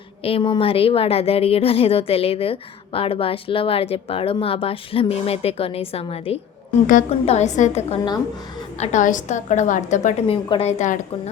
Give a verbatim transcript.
ఏమో మరి వాడు అదే అడిగాడో లేదో తెలియదు. వాడి భాషలో వాడు చెప్పాడు, మా భాషలో మేమైతే కొనేసాం అది. ఇంకా కొన్ని టాయ్స్ అయితే కొన్నాం. ఆ టాయ్స్తో అక్కడ వాటితో పాటు మేము కూడా అయితే ఆడుకున్నాం.